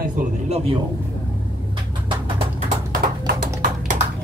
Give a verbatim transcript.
Nice holiday. Love you all.